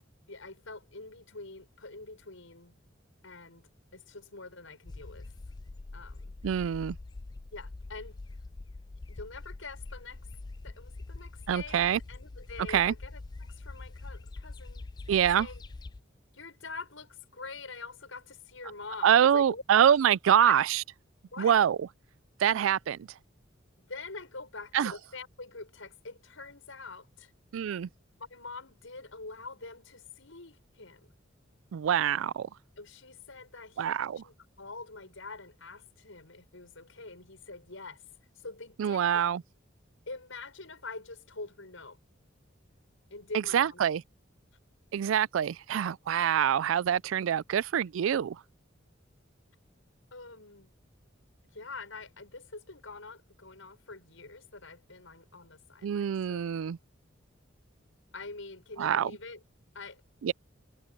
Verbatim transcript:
I felt in between, put in between, and it's just more than I can deal with. Um, mm. Yeah, and you'll never guess the next. It was the next day. Okay. At the end of the day, okay. I get a text from my co cousin. Yeah. Saying, your dad looks great. I also got to see your mom. Oh, like, oh my gosh! What? Whoa, that happened. Then I go back to the family group text. It turns out mm. my mom did allow them to see him. Wow. She said that he wow. actually called my dad and asked him if it was okay, and he said yes. So they did. Wow. Imagine if I just told her no. And did exactly. Exactly. Oh, wow. How that turned out. Good for you. Um. Yeah, and I, I this has been gone on going on for years that I've been on on the sidelines. Mm. So, I mean, can wow. you believe it? I. Yeah.